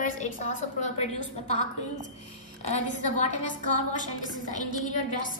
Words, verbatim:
It's also produced by Park Wheels. Uh, this is the waterless car wash, and this is the interior dress.